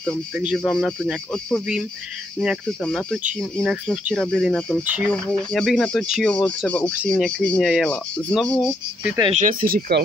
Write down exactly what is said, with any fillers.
tom, takže vám na to nějak odpovím, nějak to tam natočím. Jinak jsme včera byli na tom Čiovu. Já bych na to Čiovo třeba upřímně klidně jela znovu. Ty též, že jsi říkal?